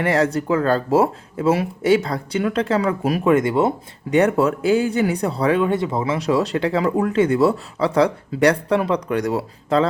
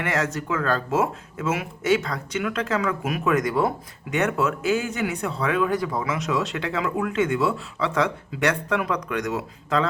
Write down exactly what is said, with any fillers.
এখানে as equal রাখবো এবং এই ভাগ চিহ্নটাকে আমরা গুণ করে দেব। দেওয়ার পর এই যে নিচে হরের ঘরে যে ভগ্নাংশ সেটাকে আমরা উল্টে দিব, অর্থাৎ ব্যস্তানুপাত করে দেব। তাহলে